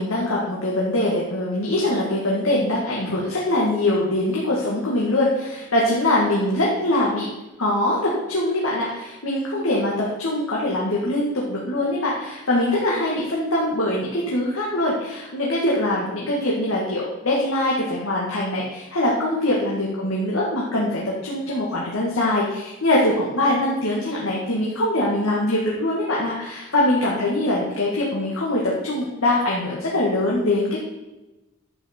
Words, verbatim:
đang gặp một cái vấn đề mà mình nghĩ rằng là cái vấn đề đang ảnh hưởng rất là nhiều đến cái cuộc sống của mình luôn. Đó chính là mình rất là bị khó tập trung đấy bạn ạ. Mình không thể mà tập trung có thể làm việc liên tục được luôn đấy bạn. Và mình rất là hay bị phân tâm bởi những cái thứ khác luôn. Những cái việc làm những cái việc như là, kiểu, deadline thì phải hoàn thành này, hay là công việc làm việc của mình nữa mà cần phải tập trung trong một khoảng thời gian dài, như là từ khoảng ba đến năm tiếng chẳng hạn này, thì mình không thể nào mình làm việc được luôn đấy bạn ạ. Và mình cảm thấy như là cái việc của mình không thể tập trung đang ảnh hưởng rất là lớn đến cái